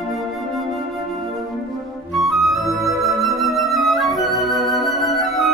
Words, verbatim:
(no speech)